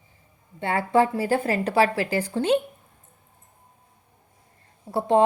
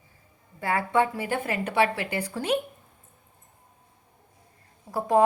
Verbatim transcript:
back part మీద front part పెట్టేసుకుని ఒక పా